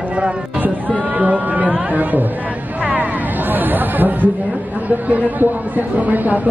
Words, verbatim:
Sentro Mercato. Maksudnya, anggap kalian po ang Sentro Mercato.